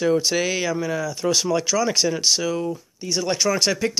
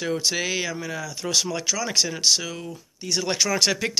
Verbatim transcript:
So today I'm going to throw some electronics in it. So these are the electronics I picked